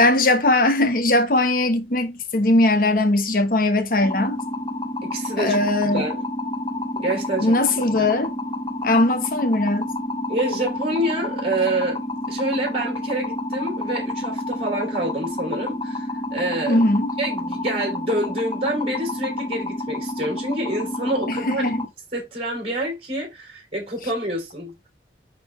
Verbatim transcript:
Ben de Japon Japonya'ya gitmek istediğim yerlerden birisi Japonya ve Tayland. İkisi de çok Ee, güzel. Gerçekten çok güzel. Nasıldı? Anlatsana biraz. Ya Japonya e, şöyle ben bir kere gittim ve üç hafta falan kaldım sanırım. E, Hı hı. ve gel döndüğümden beri sürekli geri gitmek istiyorum. Çünkü insana o kadar iyi hissettiren bir yer ki e, kopamıyorsun.